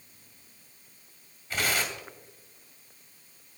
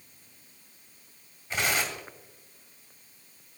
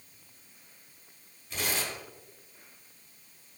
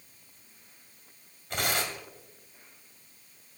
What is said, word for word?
(no speech)